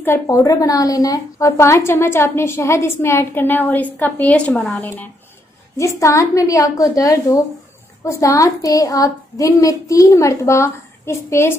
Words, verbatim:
कर पाउडर बना लेना है और पाँच चम्मच आपने शहद इसमें ऐड करना है और इसका पेस्ट बना लेना है। जिस दांत में भी आपको दर्द हो उस दांत पे आप दिन में तीन मरतबा इस पेस्ट